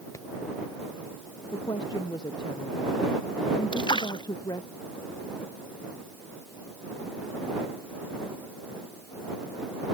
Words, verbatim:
The question was a terrible one, and Ichabod took refuge.